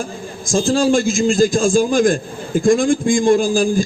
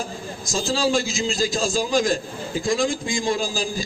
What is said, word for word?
satın alma gücümüzdeki azalma ve ekonomik büyüme oranlarının